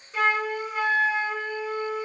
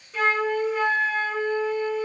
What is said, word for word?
(no speech)